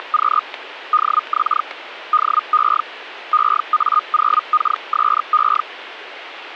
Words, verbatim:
(no speech)